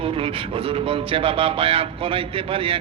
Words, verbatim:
হুজুর বলছে বাবা বায়াত করাইতে পারি